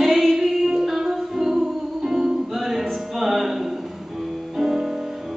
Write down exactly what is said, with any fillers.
Maybe I'm a fool, but it's fun.